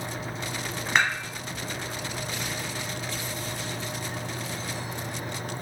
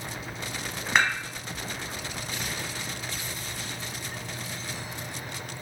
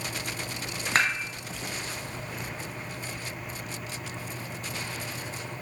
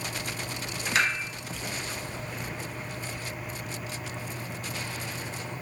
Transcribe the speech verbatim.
(no speech)